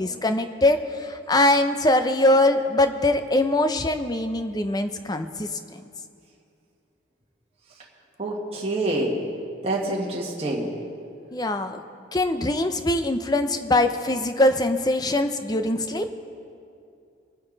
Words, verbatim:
disconnected and surreal, but their emotion meaning remains consistent. Okay, that's interesting. Yeah. Can dreams be influenced by physical sensations during sleep?